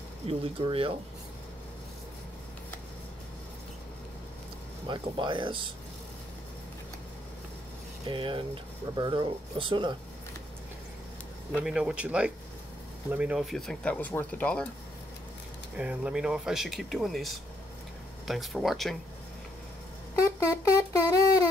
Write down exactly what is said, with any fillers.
Yuli Gurriel, Michael Baez, and Roberto Osuna. Let me know what you like. Let me know if you think that was worth a dollar. And let me know if I should keep doing these. Thanks for watching.